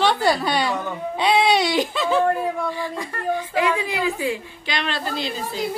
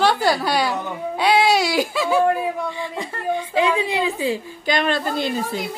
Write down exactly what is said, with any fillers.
আছেন? হ্যাঁ এই ওরে বাবা রে কি অবস্থা, এই যে নিয়ে নিছে ক্যামেরাতে নিয়ে নিছে।